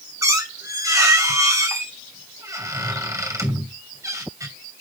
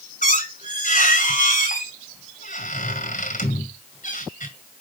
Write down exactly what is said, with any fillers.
(no speech)